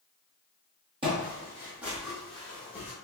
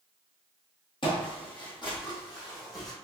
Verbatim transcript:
(no speech)